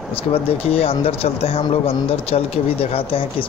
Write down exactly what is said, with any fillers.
उसके बाद देखिए अंदर चलते हैं हम लोग, अंदर चल के भी दिखाते हैं किस